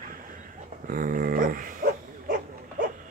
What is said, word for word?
(no speech)